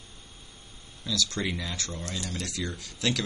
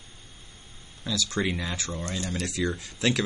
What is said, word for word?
And it's pretty natural, right? I mean, if you're think